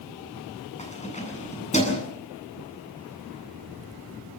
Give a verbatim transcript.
(no speech)